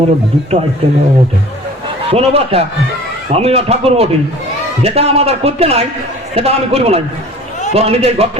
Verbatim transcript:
দুটো আইটেম বটে। শোনো বাচ্চা, আমি ঠাকুর বটি, যেটা আমাদের করতে নাই সেটা আমি করবো নাই, তোরা নিজেই ঘর